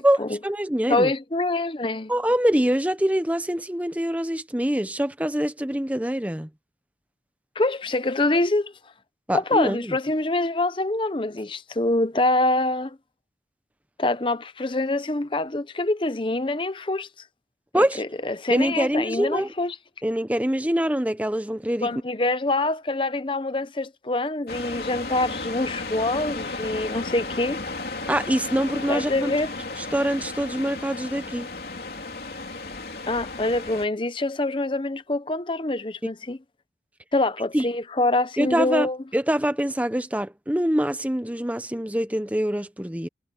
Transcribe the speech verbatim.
Vou buscar mais dinheiro. Só este mês, né? Oh, oh, Maria, eu já tirei de lá cento e cinquenta euros este mês, só por causa desta brincadeira. Pois, por isso é que eu estou a dizer. Ah, Opa, nos próximos meses vão ser melhor, mas isto está... Está a tomar proporções assim um bocado descabidas e ainda nem foste. Pois, eu nem quero imaginar. Ainda não foste. Eu nem quero imaginar onde é que elas vão querer ir. Quando estiveres lá, se calhar ainda há mudanças de planos e jantares luxuosos e não sei o quê. Ah, isso não, porque nós já temos os restaurantes todos marcados daqui. Ah, olha, pelo menos isso já sabes mais ou menos com o contar, mas mesmo assim... Sei lá, pode sair fora assim. Eu estava do... a pensar gastar no máximo dos máximos oitenta euros por dia.